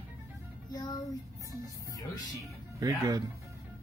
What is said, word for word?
Yoshi. Yoshi. Very yeah. good.